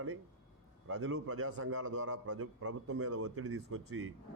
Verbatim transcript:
ప్రజలు ప్రజా సంఘాల ద్వారా ప్రభుత్వం మీద ఒత్తిడి తీసుకొచ్చి